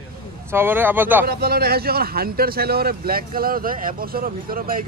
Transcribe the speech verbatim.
সবরে আবার দাও আপনারা দেখাইছো এখন হান্টার সাইলরে ব্ল্যাক কালার হয় এবছরের ভিতরে বাইক